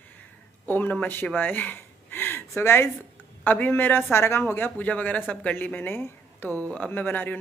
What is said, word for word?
ओम नमः शिवाय। So guys अभी मेरा सारा काम हो गया, पूजा वगैरह सब कर ली मैंने, तो अब मैं बना रही हूँ